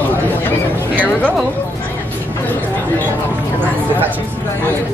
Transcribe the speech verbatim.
Here we go.